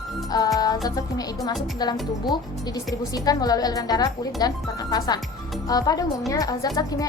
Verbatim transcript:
uh, zat-zat kimia itu masuk ke dalam tubuh, didistribusikan melalui aliran darah, kulit, dan pernafasan. Uh, pada umumnya zat-zat uh, kimia